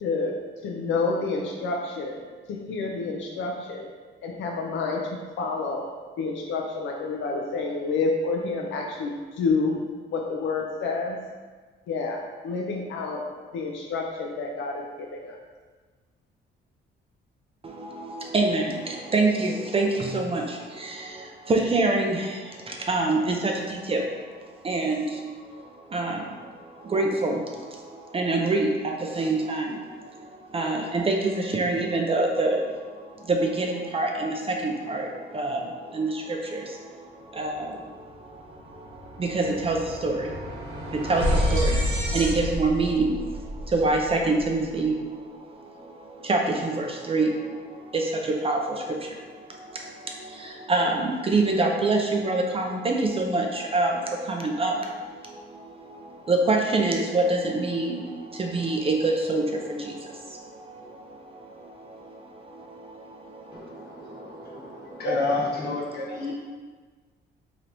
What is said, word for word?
to, to know the instruction, to hear the instruction, and have a mind to follow the instruction, like everybody was saying, live for him, actually do what the word says. Yeah, living out the instruction that God is giving us. Amen. Thank you. Thank you so much for sharing um, in such detail, and uh, grateful and agree at the same time. Uh, and thank you for sharing even the the, the beginning part and the second part uh, in the scriptures, uh, because it tells the story. It tells the story, and it gives more meaning to why Second Timothy chapter two, verse three is such a powerful scripture. Um, good evening. God bless you, Brother Colin. Thank you so much uh, for coming up. The question is, what does it mean to be a good soldier for Jesus? Good afternoon, good evening.